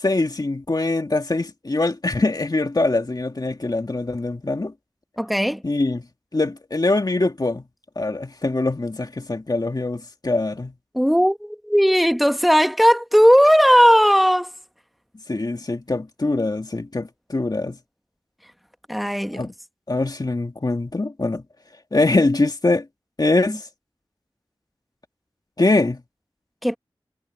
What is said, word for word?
seis cincuenta seis igual es virtual, así que no tenía que levantarme tan temprano. Ok. Y le, leo en mi grupo. Ahora tengo los mensajes acá, los voy a buscar. Uy, entonces hay capturas. Sí, sí hay capturas, sí hay capturas. Ay, A, Dios. a ver si lo encuentro. Bueno, eh, el chiste es que ¿Qué?